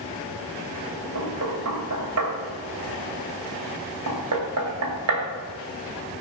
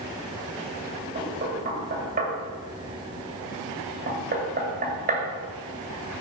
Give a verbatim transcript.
(no speech)